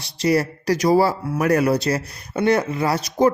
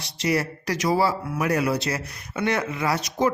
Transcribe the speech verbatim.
છે તે જોવા મળેલો છે અને રાજકોટ